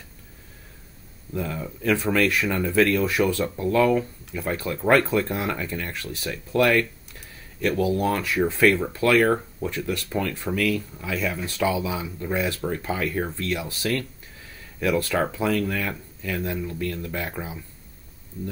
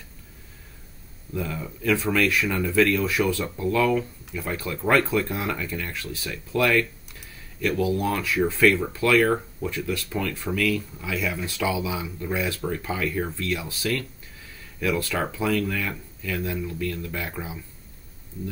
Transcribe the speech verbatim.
The information on the video shows up below. If I click right click on it, I can actually say play. It will launch your favorite player, which at this point for me, I have installed on the Raspberry Pi here, V L C. It'll start playing that, and then it'll be in the background